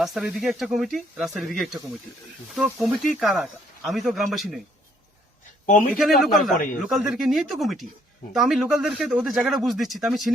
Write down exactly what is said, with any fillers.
রাস্তার এদিকে একটা কমিটি, রাস্তার এদিকে একটা কমিটি। তো কমিটি কারা? আমি তো গ্রামবাসী নই, এখানে লোকাল লোকালদেরকে নিয়েই তো কমিটি। তো আমি লোকালদেরকে ওদের জায়গাটা বুঝ দিচ্ছি, তো আমি